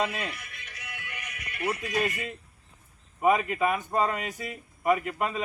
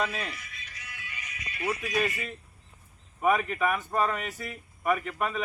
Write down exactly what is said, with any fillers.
పూర్తి చేసి వారికి ట్రాన్స్ఫారం వేసి వారికి ఇబ్బంది